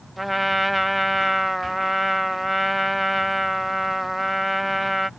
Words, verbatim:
(no speech)